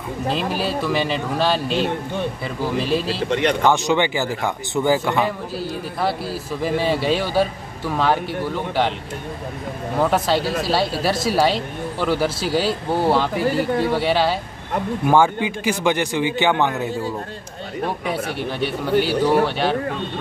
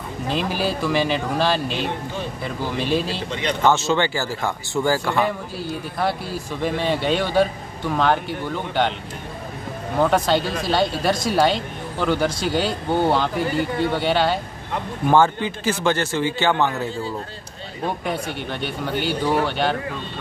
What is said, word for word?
नहीं मिले तो मैंने ढूंढा, नहीं फिर वो मिले नहीं। आज सुबह क्या दिखा? सुबह कहाँ? मुझे ये दिखा कि सुबह में गए उधर तो मार के वो लोग डाल गए। मोटरसाइकिल से लाए, इधर से लाए और उधर से गए। वो वहाँ पे लीक भी वगैरह है। मारपीट किस वजह से हुई? क्या मांग रहे थे वो लोग? वो पैसे की वजह से, मतलब दो हजार